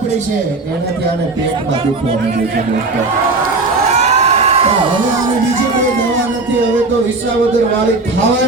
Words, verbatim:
છે એનાથી આને પેટમાં દુખવા માંડે છે દોસ્તો. હવે આની બીજી કોઈ દવા નથી. હવે તો વિસાવદર વાળી ખાવા